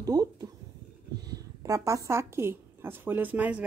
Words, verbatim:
produto para passar aqui as folhas mais velhas.